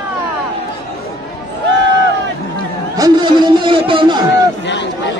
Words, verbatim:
Andre, minum apa, Mak?